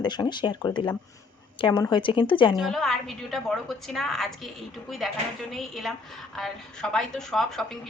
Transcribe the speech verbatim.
আপনাদের সঙ্গে শেয়ার করে দিলাম। কেমন হয়েছে কিন্তু জানিও। চলো আর ভিডিওটা বড় করছি না, আজকে এইটুকুই দেখানোর জন্যই এলাম। আর সবাই তো সব শপিং